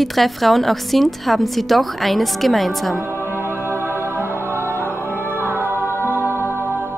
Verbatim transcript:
die drei Frauen auch sind, haben sie doch eines gemeinsam.